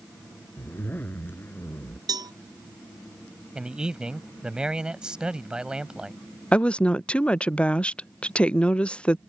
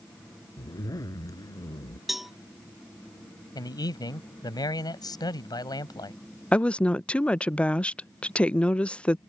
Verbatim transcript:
In the evening, the marionette studied by lamplight. I was not too much abashed to take notice that